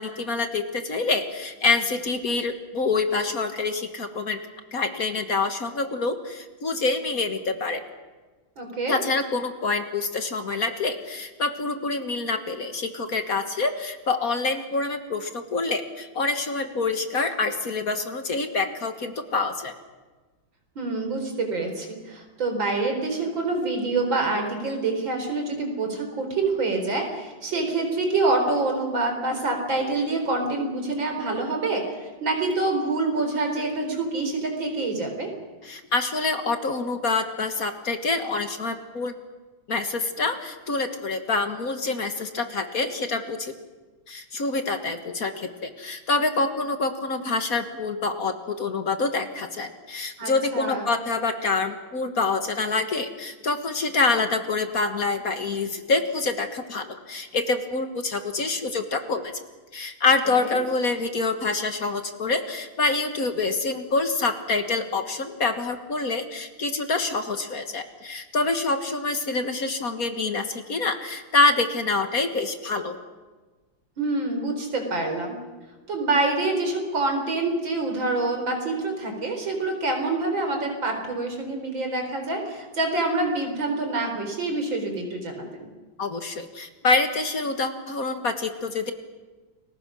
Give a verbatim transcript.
নীতিমালা দেখতে চাইলে এনসিটিবির বই বা সরকারি শিক্ষাক্রমের গাইডলাইনে দেওয়া সংজ্ঞাগুলো খুঁজে মিলিয়ে নিতে পারেন। ওকে। তাছাড়া কোনো পয়েন্ট বুঝতে সময় লাগলে বা পুরোপুরি মিল না পেলে শিক্ষকের কাছে বা অনলাইন ফোরামে প্রশ্ন করলে অনেক সময় পরিষ্কার আর সিলেবাস অনুযায়ী ব্যাখ্যাও কিন্তু পাওয়া যায়। হুম, বুঝতে পেরেছি। তো বাইরের দেশের কোনো ভিডিও বা আর্টিকেল দেখে আসলে যদি বোঝা কঠিন হয়ে যায়, সেক্ষেত্রে কি অটো অনুবাদ বা সাবটাইটেল দিয়ে কন্টেন্ট বুঝে নেওয়া ভালো হবে? নাকি তো ভুল বোঝার যে একটা ঝুঁকি সেটা থেকেই যাবে? আসলে অটো অনুবাদ বা সাবটাইটেল অনেক সময় ভুল মেসেজটা তুলে ধরে বা মূল যে মেসেজটা থাকে সেটা বুঝে সুবিধা দেয় বোঝার ক্ষেত্রে। তবে কখনো কখনো ভাষার ভুল বা অদ্ভুত অনুবাদও দেখা যায়। যদি আচ্ছা। কোনো কথা বা টার্ম ভুল বা অজানা লাগে, তখন সেটা আলাদা করে বাংলায় বা ইংরেজিতে খুঁজে দেখা ভালো। এতে ভুল বোঝাবুঝির সুযোগটা কমে যায়। আর ওকে। দরকার হলে ভিডিওর ভাষা সহজ করে বা ইউটিউবে সিম্পল সাবটাইটেল অপশন ব্যবহার করলে কিছুটা সহজ হয়ে যায়। তবে সবসময় সিলেবাসের সঙ্গে মিল আছে কিনা তা দেখে নেওয়াটাই বেশ ভালো। হুম, বুঝতে পারলাম। তো বাইরে যেসব কনটেন্ট যে উদাহরণ বা চিত্র থাকে সেগুলো কেমনভাবে আমাদের পাঠ্য বইয়ের সঙ্গে মিলিয়ে দেখা যায়? যাতে আমরা বিভ্রান্ত না হই সেই বিষয়ে যদি একটু জানাতেন। অবশ্যই বাইরের দেশের উদাহরণ বা চিত্র যদি